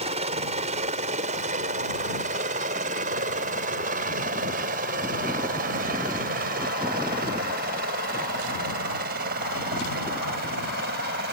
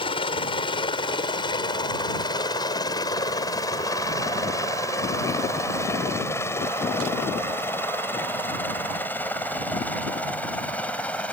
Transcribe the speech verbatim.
(no speech)